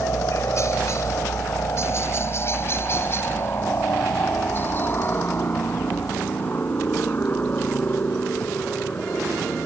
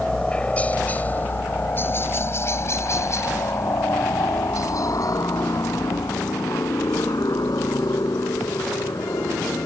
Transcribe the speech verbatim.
(no speech)